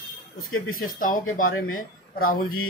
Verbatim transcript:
उसके विशेषताओं के बारे में राहुल जी